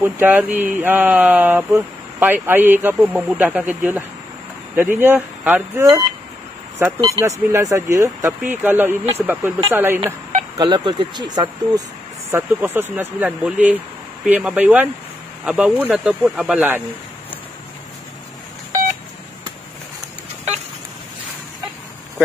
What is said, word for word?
pun cari uh, apa paip air ke apa, memudahkan kerja lah. Jadinya harga satu sembilan sembilan saja. Tapi kalau ini sebab pel besar lain lah. Kalau pel kecil satu kosong sembilan sembilan boleh P M Abang Iwan, Abang Wun ataupun Abang Lan.